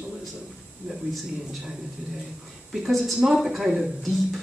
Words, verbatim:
that we see in China today, because it's not the kind of deep